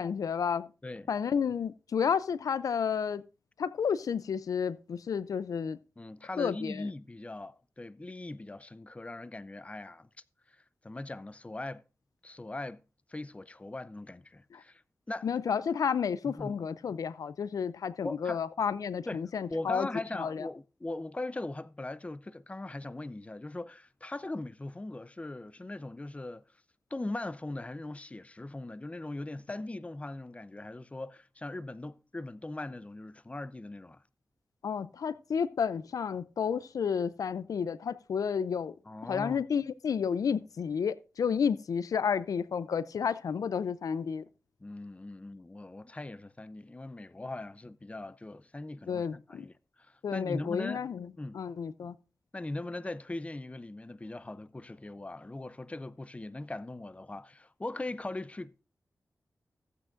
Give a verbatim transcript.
感觉吧。对，反正主要是它的它故事其实不是就是嗯，它的利益比较对利益比较深刻，让人感觉哎呀，怎么讲呢？所爱所爱非所求吧，那种感觉。那没有，主要是它美术风格特别好，嗯、就是它整个画面的呈现超级漂亮。我刚刚还想，我我我关于这个我还本来就这个刚刚还想问你一下，就是说它这个美术风格是是那种就是动漫风的，还是那种写实风的，就那种有点三 D 动画的那种感觉，还是说像日本动日本动漫那种就是纯二 D 的那种啊？哦，它基本上都是三 D 的，它除了有、哦、好像是第一季有一集，只有一集是二 D 风格，其他全部都是三 D 的。嗯嗯嗯，我我猜也是三 D， 因为美国好像是比较就三 D 可能会强一点。对，那你能不能美国应该是嗯嗯，你说。那你能不能再推荐一个里面的比较好的故事给我啊？如果说这个故事也能感动我的话，我可以考虑去